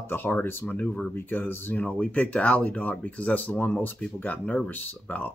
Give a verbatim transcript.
the hardest maneuver because, you know, we picked the alley dog because that's the one most people got nervous about.